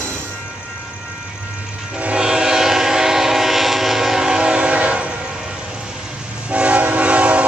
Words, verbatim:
(no speech)